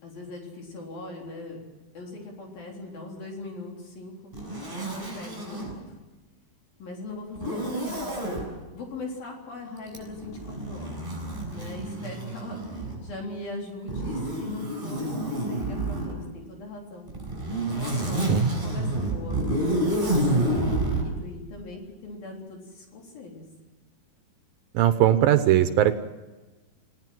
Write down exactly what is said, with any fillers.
às vezes é difícil, eu olho, né? Eu não sei o que acontece, me dá uns dois minutos, cinco, mas eu não vou fazer nada. Vou começar com a regra das vinte e quatro horas, né? Espero que ela já me ajude, se não for, seria pra mim, você tem toda a razão. Conversa boa. E também por ter me dado todos esses conselhos. Não, foi um prazer, espero